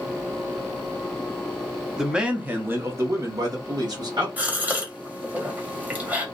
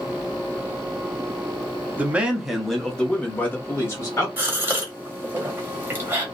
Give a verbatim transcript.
The manhandling of the women by the police was out.